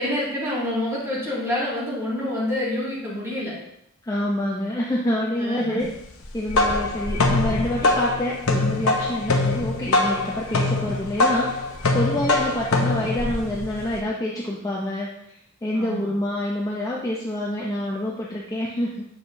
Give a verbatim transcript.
என்ன இருக்குன்னு அவங்க முகத்த வச்சு உங்களால வந்து ஒண்ணும் வந்து யூகிக்க முடியல. ஆமாங்க. அப்படிங்கிறது இவங்க சரி நம்ம ரெண்டு வாட்டி பார்த்தேன். இவங்க ரியாக்ஷன் என்ன சரி ஓகே நம்ம இதுக்கப்புறம் பேச போறது இல்லை. ஏன்னா பொதுவாவே வந்து பார்த்தீங்கன்னா வயதானவங்க இருந்தாங்கன்னா ஏதாவது பேச்சு குடுப்பாங்க. எந்த ஆமா. ஊருமா? இந்த மாதிரி ஏதாவது பேசுவாங்க. நான் அனுபவப்பட்டுருக்கேன்.